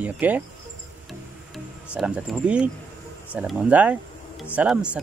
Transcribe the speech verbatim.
Oke, salam satu hobi, salam monzai, salam